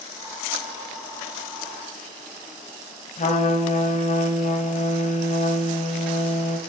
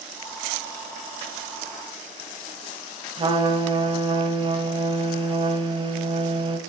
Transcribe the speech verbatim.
(no speech)